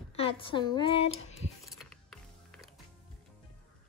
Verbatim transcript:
Add some red.